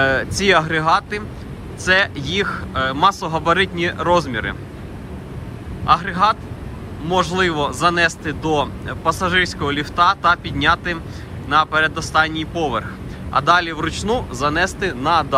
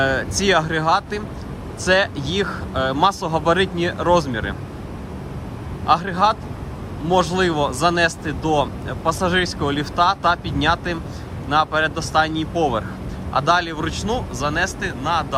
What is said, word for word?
ці агрегати – це їх масогабаритні розміри. Агрегат можливо занести до пасажирського ліфта та підняти на передостанній поверх, а далі вручну занести на дах.